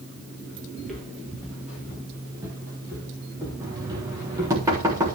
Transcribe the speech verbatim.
(no speech)